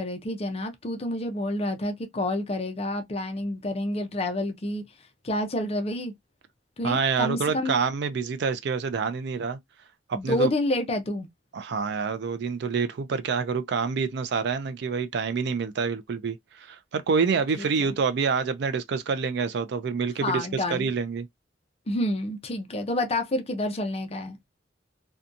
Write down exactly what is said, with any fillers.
कर रही थी जनाब, तू तो मुझे बोल रहा था कि कॉल करेगा, प्लानिंग करेंगे ट्रैवल की। क्या चल रहा है भाई? तूने हाँ यार, कम वो से थोड़ा कम काम में बिजी था, इसकी वजह से ध्यान ही नहीं रहा अपने दो तो। दिन लेट है तू। हाँ यार, दो दिन तो लेट हूँ, पर क्या करूँ, काम भी इतना सारा है ना कि भाई टाइम ही नहीं मिलता है बिल्कुल भी। पर कोई नहीं, अभी फ्री ठीक हूँ है। तो अभी आज अपने डिस्कस कर लेंगे, ऐसा हो तो फिर मिलके भी हाँ डिस्कस कर डन। ही लेंगे। हम्म ठीक है, तो बता फिर किधर चलने का है।